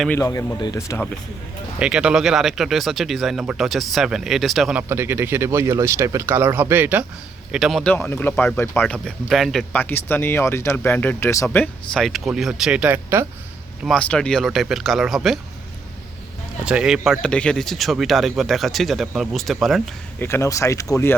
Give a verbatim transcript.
Semi লংয়ের মধ্যে এই ড্রেসটা হবে। এই ক্যাটালগের আরেকটা ড্রেস আছে, ডিজাইন নাম্বারটা হচ্ছে সেভেন। এই ড্রেসটা এখন আপনাদেরকে দেখিয়ে দেবো, ইয়েলো টাইপের কালার হবে এটা। এটার মধ্যে অনেকগুলো পার্ট বাই পার্ট হবে, branded Pakistani original branded dress হবে। সাইড কলি হচ্ছে এটা একটা মাস্টার্ড ইয়েলো টাইপের কালার হবে। আচ্ছা এই পার্টটা দেখিয়ে দিচ্ছি, ছবিটা আরেকবার দেখাচ্ছি যাতে আপনারা বুঝতে পারেন। এখানেও সাইড কলি